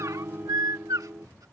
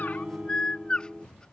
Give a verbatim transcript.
(no speech)